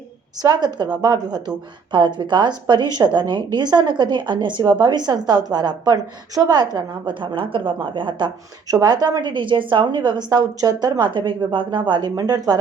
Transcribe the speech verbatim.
સ્વાગત કરવામાં આવ્યું હતું। ભારત વિકાસ પરિષદ અને ડીસાનગરની અન્ય સેવાભાવી સંસ્થાઓ દ્વારા પણ શોભાયાત્રાના વધામણા કરવામાં આવ્યા હતા। શોભાયાત્રા માટે ડીજે સાઉન્ડની વ્યવસ્થા ઉચ્ચતર માધ્યમિક વિભાગના વાલી મંડળ દ્વારા